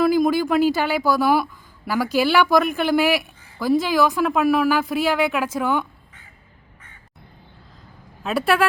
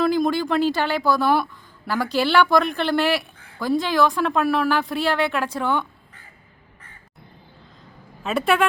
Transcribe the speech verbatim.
நீ முடிவு பண்ணிட்டாலே போதும், நமக்கு எல்லா பொருட்களுமே கொஞ்சம் யோசனை பண்ணோன்னா ஃப்ரீயாகவே கிடச்சிரும். அடுத்ததாக